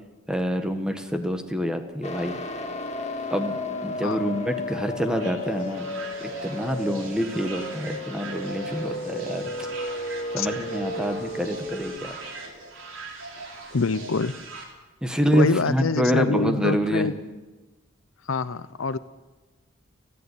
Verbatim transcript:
Roommate से दोस्ती हो जाती है भाई। अब जब हाँ रूममेट घर चला जाता है ना, इतना लोनली फील होता है, इतना लोनली फील होता है यार, समझ में नहीं आता आदमी करे तो करे क्या। बिल्कुल। इसीलिए वही बात है फ्रेंड्स जैसे वगैरह अभी बहुत हम लोग जरूरी थे। है। हाँ हाँ और